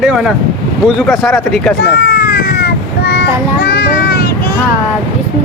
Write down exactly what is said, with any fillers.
ना वुजू का सारा तरीका सुना। हाँ,